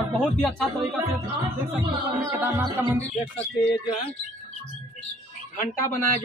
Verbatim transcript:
बहुत ही अच्छा तरीका से देख सकते हैं केदारनाथ का मंदिर देख सकते हैं। ये जो है घंटा बनाया